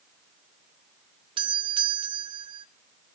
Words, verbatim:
(no speech)